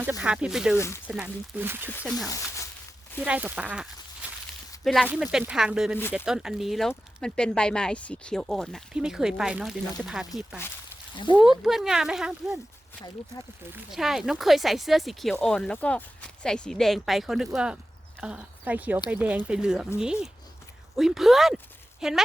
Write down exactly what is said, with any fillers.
จะพาพี่ไปเดินสนามยิงปืนที่ชุดเส้นเห่าที่ไร่ป่าเวลาที่มันเป็นทางเดินมันมีแต่ต้นอันนี้แล้วมันเป็นใบไม้สีเขียวอ่อนน่ะพี่ไม่เคยไปเนาะเดี๋ยวน้องจะพาพี่ไปอู้เพื่อนงามไหมฮะเพื่อนถ่ายรูปภาพจะสวยดีใช่น้องเคยใส่เสื้อสีเขียวอ่อนแล้วก็ใส่สีแดงไปเขานึกว่าไฟเขียวไฟแดงไฟเหลืองงี้อุ้ยเพื่อนเห็นไหม